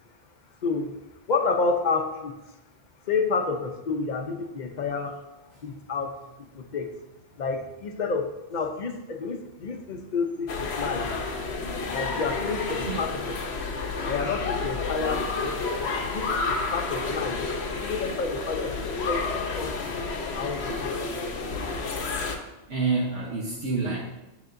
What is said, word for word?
So, what about half truths? Saying part of the story and leaving the entire bit out to protect. Like instead of now, do you do you, do you still still stick with lies? Like you are saying some part of it, they are not saying the entire. This is part of life. Even if the part of it, how it is. And uh, it's still lying.